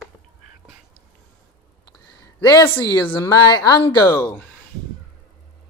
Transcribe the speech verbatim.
This is my uncle.